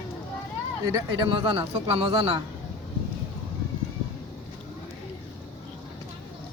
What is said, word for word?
এটা এটা মজা না, চোখলা মজা না।